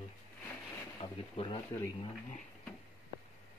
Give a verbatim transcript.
Update berat ringan nih.